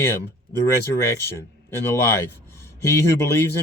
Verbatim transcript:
I am the resurrection and the life. He who believes in